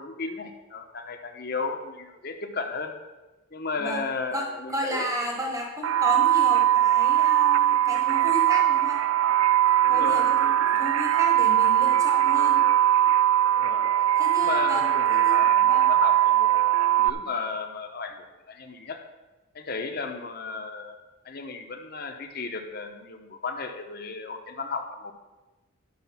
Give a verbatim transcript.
thông tin này nó càng ngày càng nhiều, dễ tiếp cận hơn. Nhưng mà vâng, gọi, gọi là gọi là cũng có nhiều cái cái thú vui khác đúng không ạ? Có nhiều cái thú vui khác để mình lựa chọn hơn. Thế nhưng mà văn học là một thứ mà mà nó ảnh hưởng đến anh em mình nhất. Anh thấy là anh em mình vẫn duy trì được nhiều mối quan hệ với Hội Nhân văn học là một